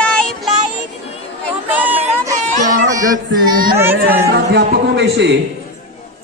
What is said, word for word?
स्वागत है। प्राध्यापकों में से